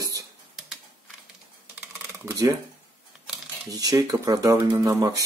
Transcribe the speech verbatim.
где ячейка продавлена на максимум.